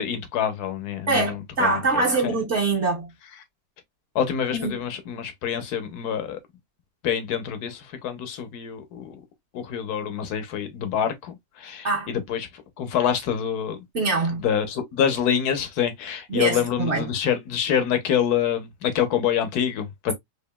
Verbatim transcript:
intocável, né? Não, É, não tá, tocava. tá mais em Sim. bruto ainda. A última vez que eu tive uma, uma experiência uma- bem dentro disso foi quando subi o, o, o Rio Douro, mas aí foi de barco. Ah, E depois, como falaste do, pinhão. das, das linhas, sim, e eu Esse lembro-me de comboio. descer, descer naquele, naquele comboio antigo para